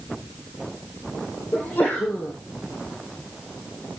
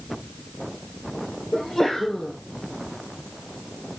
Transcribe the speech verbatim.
(no speech)